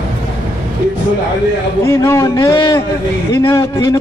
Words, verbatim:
इन्होंने इन, इन